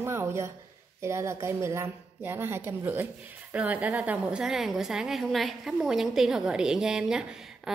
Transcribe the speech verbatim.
màu giờ. Thì đây là cây mười lăm, giá là hai trăm rưỡi. Rồi, đây là toàn bộ số hàng của sáng ngày hôm nay. Khách mua nhắn tin hoặc gọi điện cho em nhé.